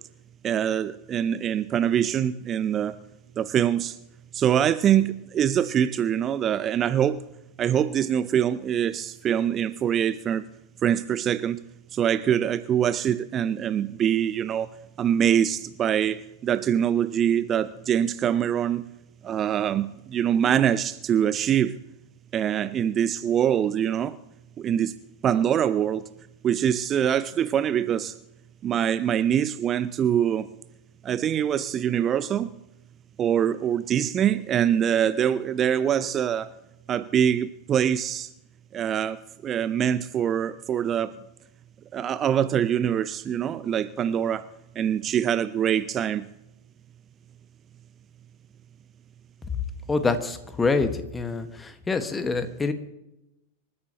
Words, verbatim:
uh, in in Panavision, in the, the films. So I think it's the future, you know, the, and I hope I hope this new film is filmed in forty-eight frames per second, so I could I could watch it and, and be, you know, amazed by that technology that James Cameron, um, you know, managed to achieve uh, in this world, you know, in this Pandora world, which is uh, actually funny because my my niece went to, I think it was Universal or or Disney, and uh, there there was a, a big place uh, uh, meant for for the Avatar universe, you know, like Pandora, and she had a great time. Oh, that's great. Yeah. Yes, uh, it